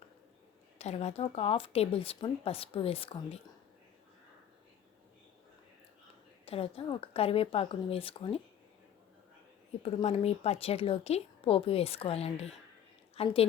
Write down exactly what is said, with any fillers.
తర్వాత ఒక half table spoon పసుపు వేసుకోండి. తర్వాత ఒక కరివేపాకుని వేసుకొని ఇప్పుడు మనం ఈ పచ్చడిలోకి పోపు వేసుకోవాలండి. అంతే.